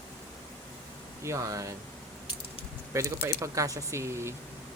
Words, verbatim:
Yan. Pwede ko pa ipagkasya si